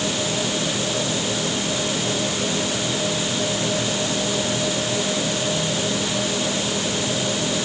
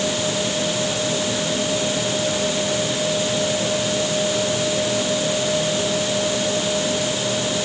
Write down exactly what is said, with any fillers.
(no speech)